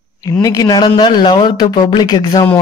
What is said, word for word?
இன்னைக்கு நடந்த eleventh public exam